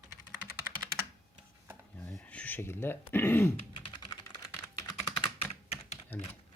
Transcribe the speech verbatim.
Yani şu şekilde yani